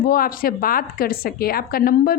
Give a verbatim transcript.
वो आपसे बात कर सके, आपका नंबर